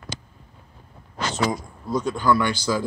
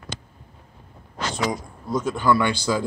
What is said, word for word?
So look at how nice that is.